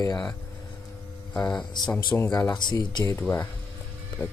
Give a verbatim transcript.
uh, uh, Samsung Galaxy J dua.